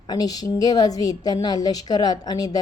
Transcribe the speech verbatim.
आणि शिंगे वाजवीत त्यांना लष्करात आणि